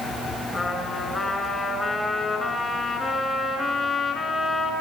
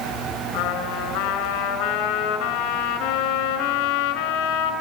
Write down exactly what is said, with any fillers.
(no speech)